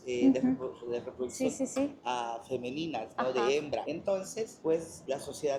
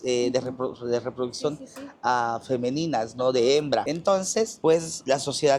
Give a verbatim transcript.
eh, de, reprodu de reproducción sí, sí, sí. Uh, femeninas, ¿no? Ajá. De hembra. Entonces, pues la sociedad